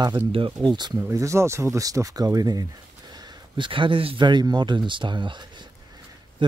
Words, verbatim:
lavender ultimately. There's lots of other stuff going in. It was kind of this very modern style. The